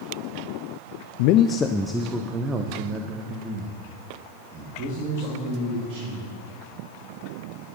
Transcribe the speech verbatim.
Many sentences were pronounced in that darkened room. Prisoners on the cheap.